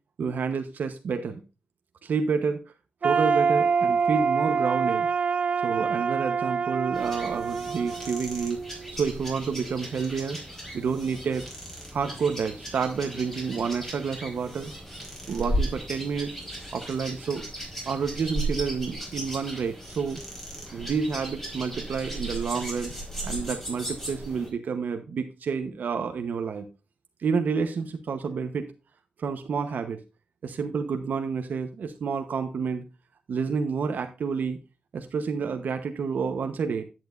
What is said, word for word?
you handle stress better, sleep better, focus better, and feel more grounded. So another example uh, I would be giving you. So if you want to become healthier, you don't need a hardcore diet. Start by drinking one extra glass of water, walking for ten minutes after lunch, so or reducing sugar in, in one break. So these habits multiply in the long run, and that multiplication will become a big change uh, in your life. Even relationships also benefit from small habits. A simple good morning message, a small compliment, listening more actively, expressing a gratitude o- once a day.